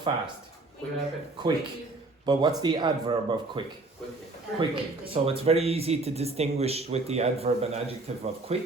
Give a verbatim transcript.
fast, quick. quick. But what's the adverb of quick? Quickly. Quick. So it's very easy to distinguish with the adverb and adjective of quick.